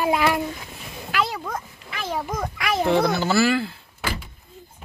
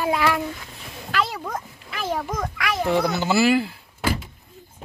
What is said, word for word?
Jalan. Ayo Bu, ayo Bu, ayo. Tuh teman-teman.